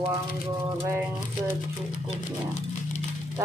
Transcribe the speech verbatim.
bawang goreng secukupnya.